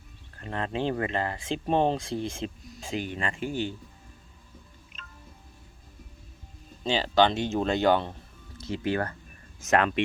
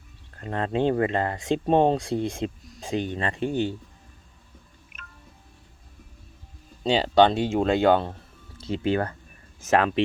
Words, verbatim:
ขนาดนี้เวลาสิบโมงสี่สิบสี่นาทีเนี่ยตอนที่อยู่ระยองกี่ปีวะสามปี